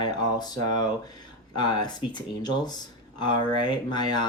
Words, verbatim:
I also uh, speak to angels. All right, my